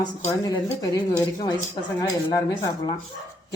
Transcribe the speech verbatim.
குழந்தையிலேருந்து பெரியவங்க வரைக்கும் வயசு பசங்க எல்லாருமே சாப்பிட்லாம்.